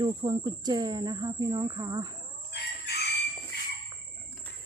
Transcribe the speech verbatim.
ดูพวงกุญแจนะคะพี่น้องคะ